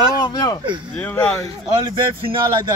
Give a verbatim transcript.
Come on, yo. Yeah, man. Only bet final like that.